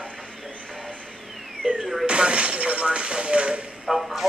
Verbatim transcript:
If you refer to the remarks on your